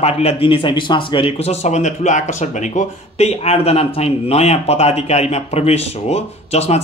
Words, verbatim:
पार्टीलाई दिने चाहिँ विश्वास गरिएको छ। सबभन्दा ठुलो आकर्षक भनेको त्यही आठ जना चाहिँ नयाँ पदाधिकारीमा प्रवेश हो, जसमा